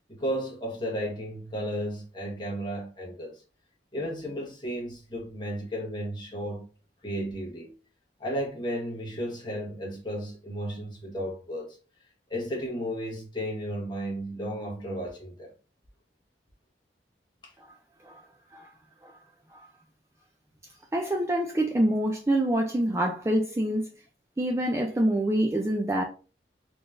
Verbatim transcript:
because of the lighting, colors, and camera angles. Even simple scenes look magical when shot creatively. I like when visuals help express emotions without words. Aesthetic movies stay in your mind long after watching them. I sometimes get emotional watching heartfelt scenes, even if the movie isn't that